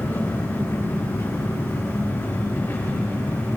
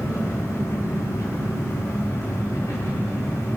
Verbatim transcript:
(no speech)